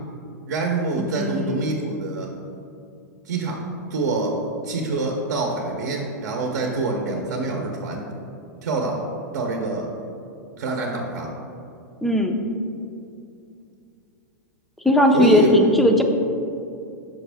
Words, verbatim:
然后再从东丽府的机场坐汽车到海边，然后再坐两三个小时船跳岛到这个克拉丹岛上。嗯，听上去也挺这个交